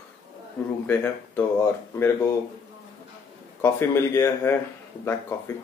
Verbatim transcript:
Room पे है तो, और मेरे को कॉफ़ी मिल गया है, ब्लैक कॉफ़ी।